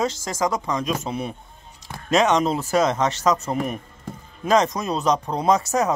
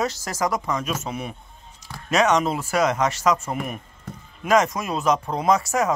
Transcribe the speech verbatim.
سیصد و پنجاه تومان نه انول سه هشتصد تومان نه آیفون یازده پرو مکس